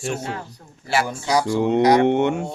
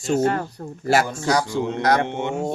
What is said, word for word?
ศูนย์หลักสิบศูนย์ครับ